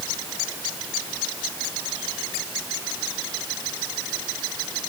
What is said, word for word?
(no speech)